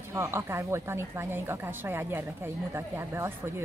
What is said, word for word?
Ha akár volt tanítványaink, akár saját gyermekeink mutatják be azt, hogy ő